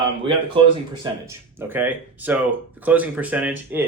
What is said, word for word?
Um, we got the closing percentage, okay? So the closing percentage is